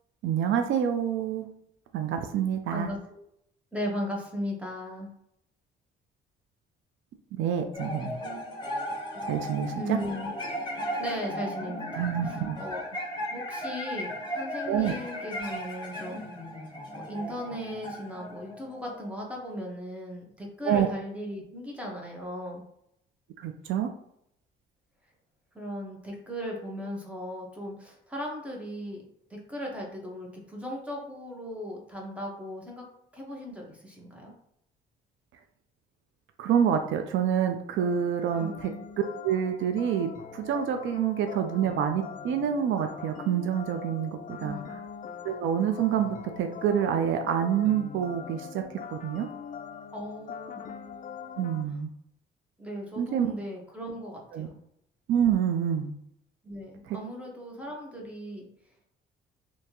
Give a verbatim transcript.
안녕하세요. 반갑습니다. 반갑 네 반갑습니다. 네 저는 잘 지내시죠? 음. 네 잘 지냅니다. 어 혹시 네. 선생님께서는 좀 어 인터넷이나 뭐 유튜브 같은 거 하다 보면은 댓글을 네. 달 일이 생기잖아요. 그렇죠. 그런 댓글을 보면서 좀 사람들이 댓글을 달 때 너무 이렇게 부정적으로 단다고 생각해 보신 적 있으신가요? 그런 것 같아요. 저는 그런 음. 댓글들이 부정적인 게 더 눈에 많이 띄는 것 같아요, 긍정적인 것보다. 음. 그래서 어느 순간부터 댓글을 아예 안 보기 시작했거든요. 어. 음. 네 저도 선생님 근데 그런 것 네. 같아요. 음음음. 네. 댓 아무래도 사람들이